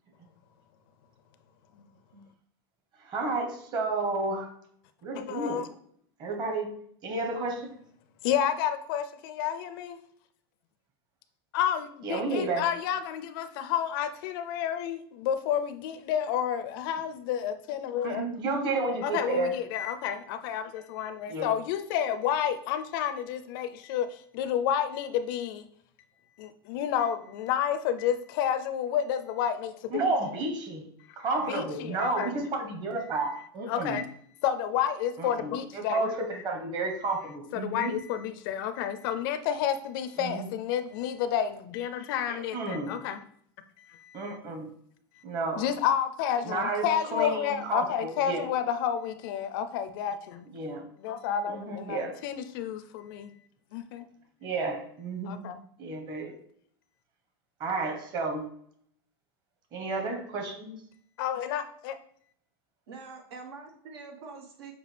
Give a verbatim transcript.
All right, so we're good. Everybody, any other questions? Yeah, I got a question. Can y'all hear me? Oh, yeah, it, it, are y'all gonna give us the whole itinerary before we get there, or how's the itinerary? Mm-hmm. You'll get it when you okay, get there. Okay, when we get there. Okay, okay. I was just wondering. Yeah. So you said white. I'm trying to just make sure. Do the white need to be, you know, nice or just casual? What does the white need to be? No, beachy, comfortable. Beachy. No, okay. We just want to be unified. Mm-hmm. Okay. So the white is for mm-hmm. the beach this day. This whole trip is going to be very comfortable. So the white is for beach day. Okay. So nothing has to be fancy. Mm-hmm. Neither day. Dinner time, nothing. Mm-hmm. Okay. Mm-mm. No. Just all casual. Not casual wear. Okay. Casual yeah. wear the whole weekend. Okay. Got you. Yeah. That's all I mm-hmm. know. Yeah. Tennis shoes for me. Okay. Yeah. Mm-hmm. Okay. Yeah, baby. All right. So, any other questions? Oh, and I... And now, am I still supposed to stick